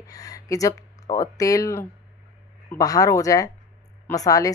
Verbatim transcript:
कि जब तेल बाहर हो जाए, मसाले